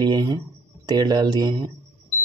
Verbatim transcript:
लिए हैं, तेल डाल दिए हैं।